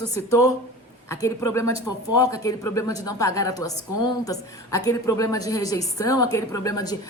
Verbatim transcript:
ressuscitou, aquele problema de fofoca, aquele problema de não pagar as tuas contas, aquele problema de rejeição, aquele problema de